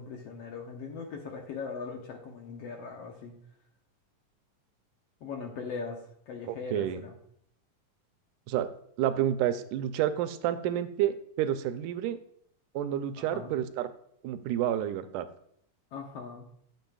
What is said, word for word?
prisionero. Entiendo que se refiere a verdad luchar como en guerra o así. Bueno, en peleas callejeras. Okay. O sea, la pregunta es, ¿luchar constantemente pero ser libre? ¿O no luchar Ajá. pero estar como privado de la libertad? Ajá.